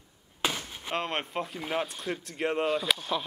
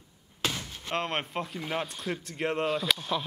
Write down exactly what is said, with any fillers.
Oh, my fucking nuts clipped together like a